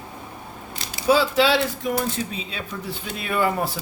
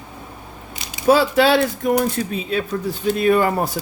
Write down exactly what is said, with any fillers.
But that is going to be it for this video. I'm all set